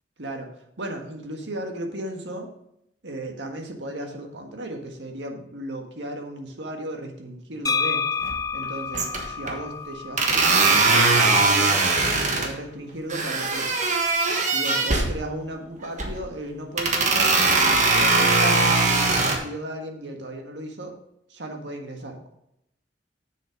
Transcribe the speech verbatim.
Claro. Bueno, inclusive ahora que lo pienso, eh, también se podría hacer lo contrario, que sería bloquear a un usuario y restringirlo de. Entonces, si a vos te llevas a restringirlo para que si vos creas un patio, él no puede ingresar de alguien y él todavía no lo hizo, ya no puede ingresar.